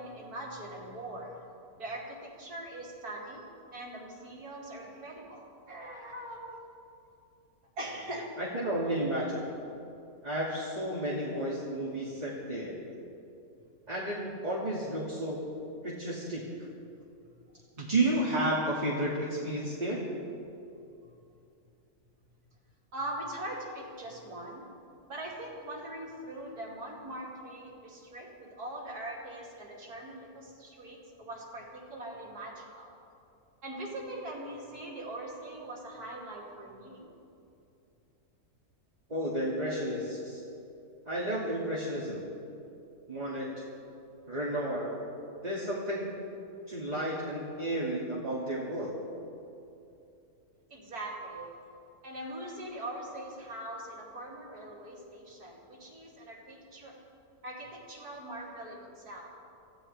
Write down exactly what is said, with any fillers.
can imagine and more. The architecture is stunning and the museums are incredible. I can only imagine. I have so many voice movies set there, and it always looks so picturesque. Do you have a favorite experience there? Um, it's hard to pick just one, but I think wandering through the Montmartre district with all the artists and the charming little streets was particularly magical. And visiting the Musée d'Orsay was a highlight for me. Oh, the Impressionists. I love Impressionism. Monet, Renoir. There's something to light and airy about their work. Exactly. And the Musée d'Orsay's house in a former railway station, which is an architecture, architectural marvel in itself.